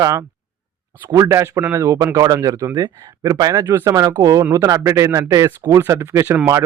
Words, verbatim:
School dash board అనేది open కావడం జరుగుతుంది. మీరు పైన చూస్తే మనకు నూతన అప్డేట్ ఏంటంటే స్కూల్ సర్టిఫికేషన్ మాడ్యూల్